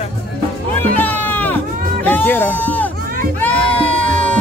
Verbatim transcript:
Que quiera.